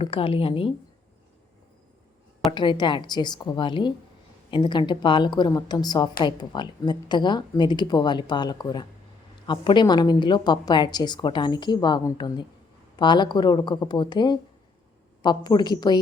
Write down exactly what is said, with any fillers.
ఉడకాలి అని వాటర్ అయితే యాడ్ చేసుకోవాలి. ఎందుకంటే పాలకూర మొత్తం సాఫ్ట్ అయిపోవాలి, మెత్తగా మెదిగిపోవాలి పాలకూర. అప్పుడే మనం ఇందులో పప్పు యాడ్ చేసుకోవటానికి బాగుంటుంది. పాలకూర ఉడకకపోతే పప్పు ఉడికిపోయి